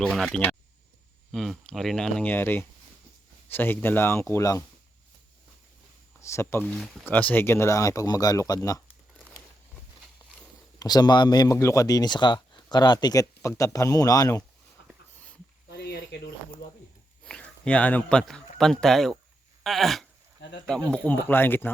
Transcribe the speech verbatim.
Tulungan natin yan. Hmm, ari na ang nangyari. Sahig na lang ang kulang. Sa pag-sahig na lang ay pag magalukad na. Masama may maglukad din sa karate ket pagtaphan muna ano. Ya anong pan pantay. Ah, tambukumbok lang gitna.